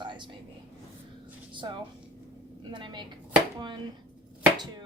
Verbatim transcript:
size maybe. So, and then I make one, two,